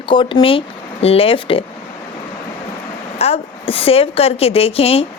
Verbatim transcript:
Coat में left. अब save करके देखें